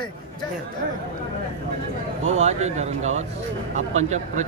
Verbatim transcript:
भाऊ आज धरणगावात आप्पांच्या